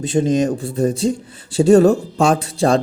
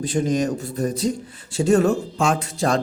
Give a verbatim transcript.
বিষয় নিয়ে উপস্থিত হয়েছি, সেটি হলো পাঠ চার